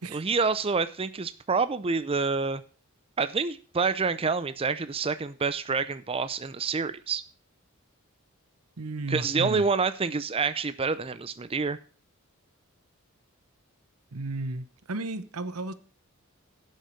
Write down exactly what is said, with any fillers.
Well, he also, I think, is probably the. I think Black Dragon Calamine's actually the second best dragon boss in the series. Because mm. the only one I think is actually better than him is Midir. Mm. I mean, I, I was.